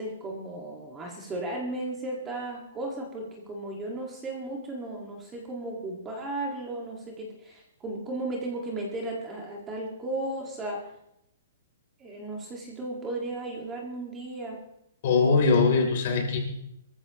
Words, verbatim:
como asesorarme en ciertas cosas, porque como yo no sé mucho, no, no sé cómo ocuparlo, no sé qué, cómo, cómo me tengo que meter a, a- a tal cosa. Eh, no sé si tú podrías ayudarme un día. Obvio, obvio, tú sabes que